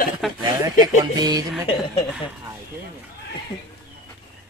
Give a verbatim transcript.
แล้วแค่คนดีใช่ไหมถ่ายแค่เนี่ย